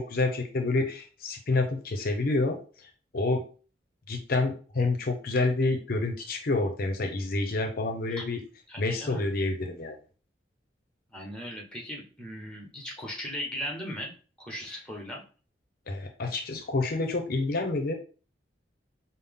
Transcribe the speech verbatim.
güzel bir şekilde böyle spin atıp kesebiliyor. O cidden hem çok güzel bir görüntü çıkıyor ortaya. Mesela izleyiciler falan böyle bir Tabii mest canım. oluyor diyebilirim yani. Aynen öyle. Peki hmm, hiç koşuyla ilgilendin mi? Koşu sporuyla. Ee, açıkçası koşuyla çok ilgilenmedim.